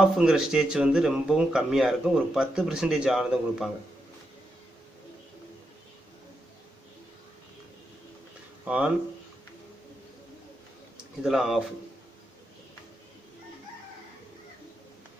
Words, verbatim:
ஆஃப்ங்கிற stage வந்து ரொம்பவும் கம்மியாக இருக்கும். ஒரு பத்து பர்சன்டேஜ் ஆனதும் கொடுப்பாங்க. ஆன், இதெல்லாம் ஆஃப்.